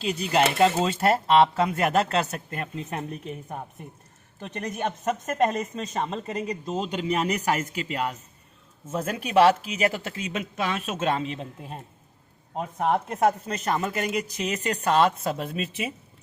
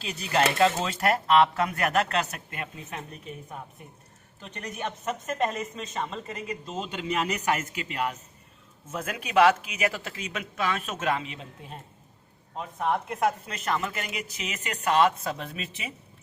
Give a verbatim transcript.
KG गाय का गोश्त है, आप कम ज़्यादा कर सकते हैं अपनी फैमिली के हिसाब से। तो चलिए जी, अब सबसे पहले इसमें शामिल करेंगे दो दरमियाने साइज़ के प्याज। वज़न की बात की जाए तो तकरीबन पाँच सौ ग्राम ये बनते हैं। और साथ के साथ इसमें शामिल करेंगे छः से सात सब्ज़ मिर्चें,